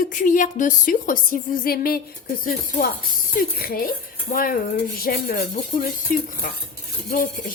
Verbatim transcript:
Une cuillère de sucre si vous aimez que ce soit sucré. Moi, euh, j'aime beaucoup le sucre. Donc,